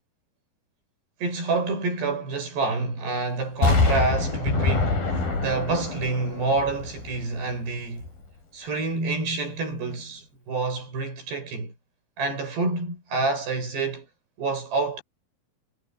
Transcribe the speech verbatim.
It's hard to pick up just one. Uh, the contrast between the bustling modern cities and the serene ancient temples was breathtaking. And the food, as I said, was out.